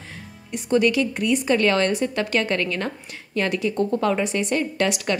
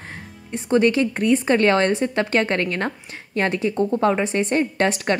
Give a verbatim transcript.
इसको देखिए ग्रीस कर लिया ऑयल से, तब क्या करेंगे ना, यहाँ देखिए कोको पाउडर से इसे डस्ट कर